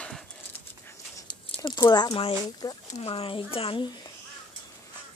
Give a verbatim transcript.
To pull out my my gun.